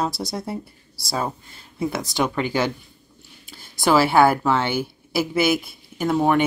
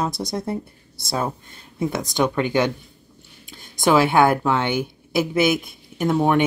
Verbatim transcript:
ounces, I think. So I think that's still pretty good. So I had my egg bake in the morning.